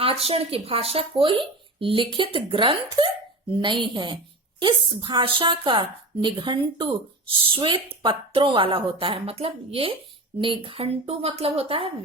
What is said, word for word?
आचरण की भाषा कोई लिखित ग्रंथ नहीं है। इस भाषा का निघंटु श्वेत पत्रों वाला होता है। मतलब ये निघंटु मतलब होता है